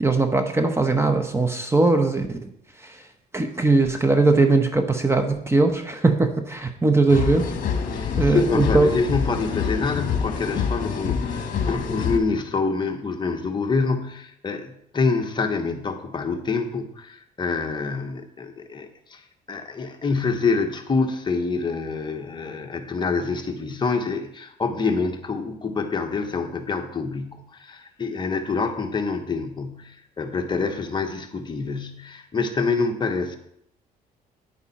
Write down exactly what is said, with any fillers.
e eles na prática não fazem nada, são assessores e que, que se calhar ainda têm menos capacidade do que eles, muitas das vezes. Nós então... dizer que não podem fazer nada, porque de qualquer forma os ministros ou os membros do governo uh, têm necessariamente de ocupar o tempo uh, em fazer discursos, a ir uh, a determinadas instituições. Obviamente que o, que o papel deles é um papel público. É natural que não tenham tempo uh, para tarefas mais executivas, mas também não me parece